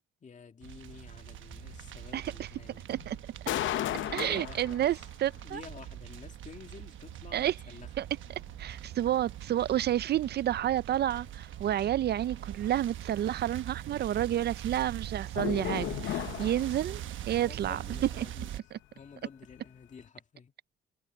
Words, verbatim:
يا ديني على السواد والهان. الناس تطلع دقيقة واحدة الناس تنزل تطلع متسلخة. سباط سباط، وشايفين في ضحايا طالعة وعيال يا عيني كلها متسلخة لونها أحمر، والراجل يقولك لا مش هيحصل لي حاجة، ينزل يطلع. هم ضد للأناديل حرفيا.